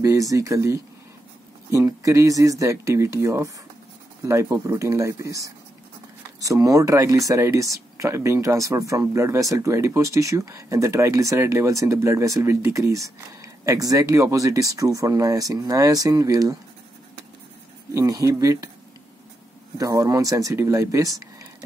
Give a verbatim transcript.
basically increases the activity of lipoprotein lipase. So more triglyceride is tri being transferred from blood vessel to adipose tissue, and the triglyceride levels in the blood vessel will decrease. Exactly opposite is true for niacin. Niacin will inhibit the hormone sensitive lipase